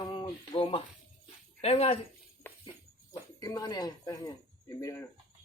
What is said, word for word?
Ang goma. Kaya nga, kim na ano yan, parang yan. Yung bilhin ano.